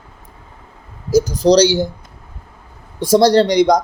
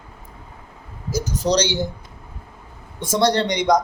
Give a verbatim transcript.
ये तो सो रही है, तो समझ रहे मेरी बात।